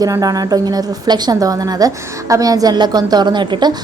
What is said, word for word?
ഇതിനോണ്ടാണ് കേട്ടോ ഇങ്ങനെ ഒരു റിഫ്ലക്ഷൻ തോന്നുന്നത്. അപ്പോൾ ഞാൻ ജനലൊക്കെ ഒന്ന് തുറന്നിട്ടിട്ട്